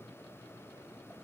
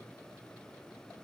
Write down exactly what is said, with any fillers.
(no speech)